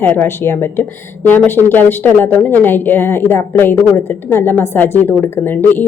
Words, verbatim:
Hair wash ചെയ്യാൻ പറ്റും. ഞാൻ പക്ഷെ എനിക്ക് അത് ഇഷ്ടമല്ലാത്തതുകൊണ്ട് ഞാൻ ഇത് അപ്ലൈ ചെയ്ത് കൊടുത്തിട്ട് നല്ല മസാജ് ചെയ്ത് കൊടുക്കുന്നുണ്ട്. ഈ